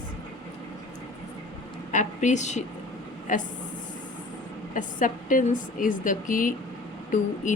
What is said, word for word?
Appreci- acceptance is the key to